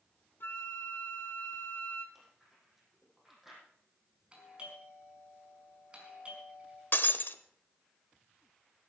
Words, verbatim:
(no speech)